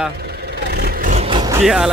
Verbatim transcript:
ਕੀ ਹਾਲ